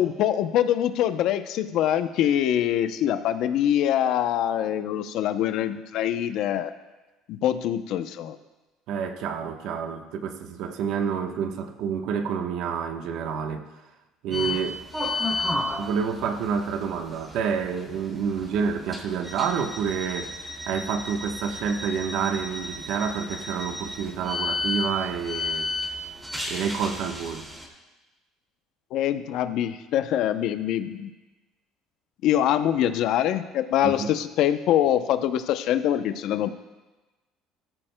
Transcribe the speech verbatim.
un po', un po' dovuto al Brexit, ma anche sì, la pandemia, eh, non lo so, la guerra in Ucraina, un po' tutto, insomma. È chiaro, chiaro, tutte queste situazioni hanno influenzato comunque l'economia in generale. E volevo farti un'altra domanda. A te in, in genere piace viaggiare oppure hai fatto questa scelta di andare in Inghilterra perché c'era un'opportunità lavorativa e, e l'hai colta al volo? Entrambi. Mi- mi- Io amo viaggiare, ma allo Mhm. stesso tempo ho fatto questa scelta perché c'erano